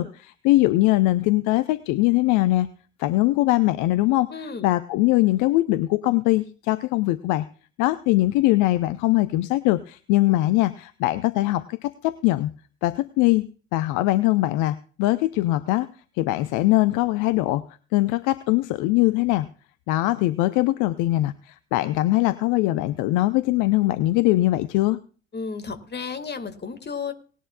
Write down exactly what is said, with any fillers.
Ví dụ như là nền kinh tế phát triển như thế nào nè, phản ứng của ba mẹ nè, đúng hông? Ừm. Và cũng như những cái quyết định của công ty cho cái công việc của bạn. Đó, thì những cái điều này bạn không hề kiểm soát được, nhưng mà á nha, bạn có thể học cái cách chấp nhận và thích nghi và hỏi bản thân bạn là với cái trường hợp đó thì bạn sẽ nên có một cái thái độ, nên có cách ứng xử như thế nào. Đó, thì với cái bước đầu tiên này nè, bạn cảm thấy là có bao giờ bạn tự nói với chính bản thân bạn những cái điều như vậy chưa? Ừm, thật ra á nha, mình cũng chưa